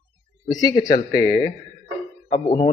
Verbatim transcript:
इसी के चलते अब उन्होंने